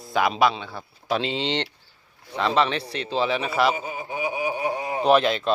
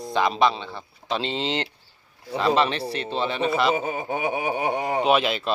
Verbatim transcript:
สามบังนะครับตอนนี้สามบังนี้สี่ตัวแล้วนะครับตัวใหญ่กว่า